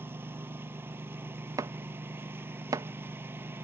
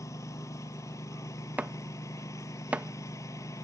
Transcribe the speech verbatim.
(no speech)